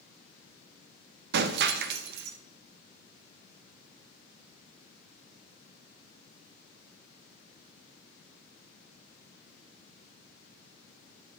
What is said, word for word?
(no speech)